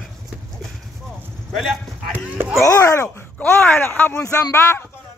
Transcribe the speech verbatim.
Cógelo, cógelo, a Punzambá.